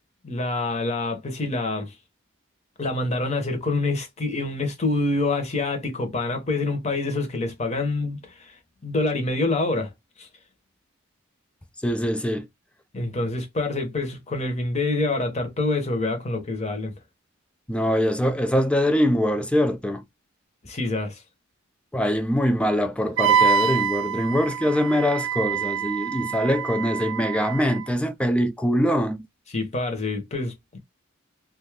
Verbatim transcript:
La, la, pues sí, la, la mandaron a hacer con un, esti- un estudio asiático, pana, pues en un país de esos que les pagan dólar y medio la hora. Sí, sí, sí. Entonces, parce, pues con el fin de, de abaratar todo eso, vea con lo que salen. No, y eso, esa es de DreamWorks, ¿cierto? Sisas. Ahí muy mala por parte de DreamWorks. DreamWorks que hace meras cosas y, y sale con ese y Megamente, ese peliculón. Sí, parce, pues